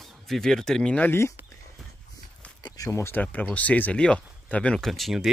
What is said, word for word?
O viveiro termina ali. Deixa eu mostrar pra vocês ali, ó. Tá vendo o cantinho dele?